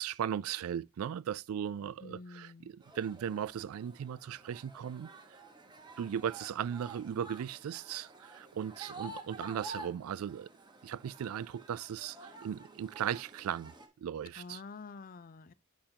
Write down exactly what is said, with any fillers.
Spannungsfeld, ne, dass du, äh, Mhm. wenn wenn wir auf das eine Thema zu sprechen kommen, du jeweils das andere übergewichtest und und und andersherum. Also, äh, ich habe nicht den Eindruck, dass es in im Gleichklang läuft. Ah.